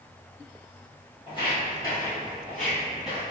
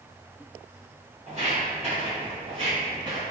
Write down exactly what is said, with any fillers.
(no speech)